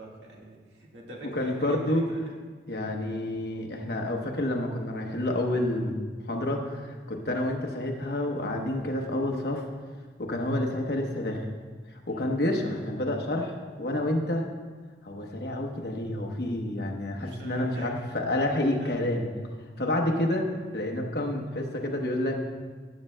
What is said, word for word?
انت فاكر وكان الحاجات دي برضو ولا؟ يعني احنا او فاكر لما كنا رايحين له اول محاضرة، كنت انا وانت ساعتها وقاعدين كده في اول صف، وكان هو اللي ساعتها لسه داخل وكان بيشرح، كان بدأ شرح وانا وانت، هو سريع قوي كده ليه، هو في ايه يعني، مش حاسس ان انا مش عارف الاقي الكلام. فبعد كده لقيناه في كام حصة كده بيقول لك